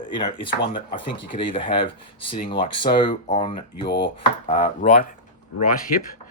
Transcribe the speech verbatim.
you know, it's one that I think you could either have sitting like so on your uh, right right hip,